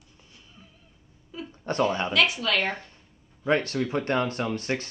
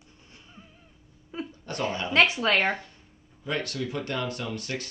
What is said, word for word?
That's all I have. Next layer. Right, so we put down some six